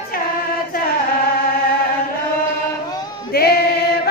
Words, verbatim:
चालो देव